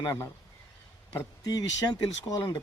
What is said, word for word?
అన్నారు. ప్రతి విషయాన్ని తెలుసుకోవాలండి.